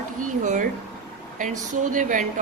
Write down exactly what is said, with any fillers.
he heard, and so they went